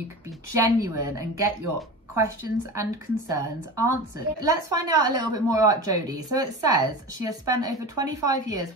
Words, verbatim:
You could be genuine and get your questions and concerns answered. Let's find out a little bit more about Jodie. So it says she has spent over twenty-five years